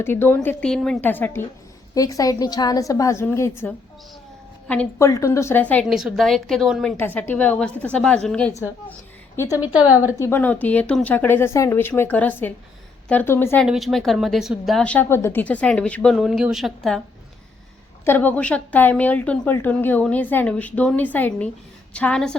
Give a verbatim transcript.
ती दोन ते तीन मिनिटासाठी एक साईडने छान असं भाजून घ्यायचं आणि पलटून दुसऱ्या साईडने सुद्धा एक ते दोन मिनिटासाठी व्यवस्थित असं भाजून घ्यायचं. इथं मी तव्यावरती बनवतीये. तुमच्याकडे जर सँडविच मेकर असेल तर तुम्ही सँडविच मेकरमध्ये सुद्धा अशा पद्धतीचं सँडविच बनवून घेऊ शकता. तर बघू शकताय मी अलटून पलटून घेऊन हे सँडविच दोन्ही साईडनी छान असं